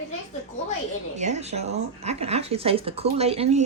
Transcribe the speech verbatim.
I taste the Kool-Aid in it. Yeah, so I can actually taste the Kool-Aid in here.